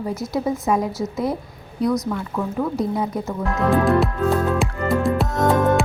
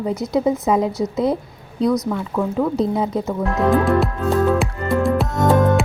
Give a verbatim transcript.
Vegetable salad ಜೊತೆ use ಮಾಡಿಕೊಂಡು ಡಿನ್ನರ್ಗೆ ತೊಗೊತೀನಿ.